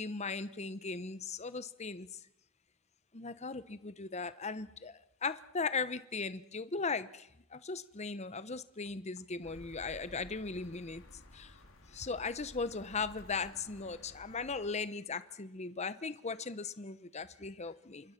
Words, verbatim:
mind playing games, all those things. I'm like, how do people do that? And uh, after everything, you'll be like, I was just playing on, I was just playing this game on you. I, I, I didn't really mean it. So I just want to have that notch. I might not learn it actively, but I think watching this movie would actually help me.